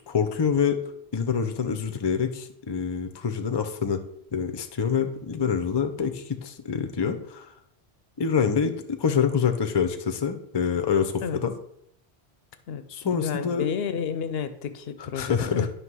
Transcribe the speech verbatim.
Korkuyor ve İlber Hoca'dan özür dileyerek e, projeden affını e, istiyor ve İlber Hoca da peki git e, diyor. İbrahim Bey koşarak uzaklaşıyor açıkçası e, Evet. Ayasofya'dan. Evet. İbrahim Sonrasında Bey'i elimine ettik projeden.